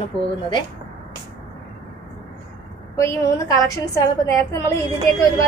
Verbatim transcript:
പോകുന്നത്. അപ്പോൾ ഈ മൂന്ന് കളക്ഷൻസാണ്. ഇപ്പോൾ നേരത്തെ നമ്മൾ ഇതിൻ്റെയൊക്കെ ഒരുപാട്